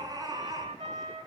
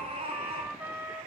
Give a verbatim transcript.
(no speech)